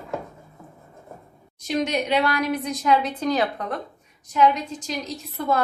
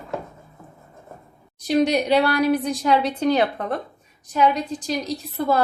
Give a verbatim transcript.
Şimdi revanemizin şerbetini yapalım. Şerbet için iki su bardağı